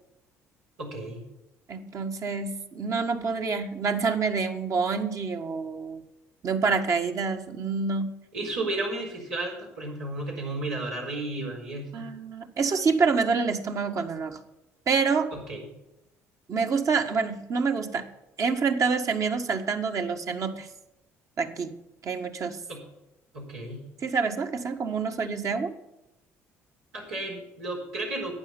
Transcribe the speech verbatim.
Ok. Entonces, no, no podría lanzarme de un bungee o de un paracaídas, no. Y subir a un edificio alto, por ejemplo, uno que tenga un mirador arriba y eso. Ah, eso sí, pero me duele el estómago cuando lo hago. Pero Ok. me gusta, bueno, no me gusta. He enfrentado ese miedo saltando de los cenotes de aquí, que hay muchos, o- Ok. sí sabes, ¿no? Que son como unos hoyos de agua. Ok. Lo, creo que lo